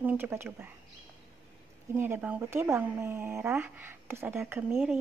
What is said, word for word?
ingin coba-coba. Ini ada bawang putih, bawang merah, terus ada kemiri,